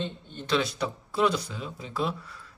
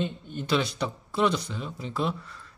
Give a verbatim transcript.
인터넷이 딱 끊어졌어요. 그러니까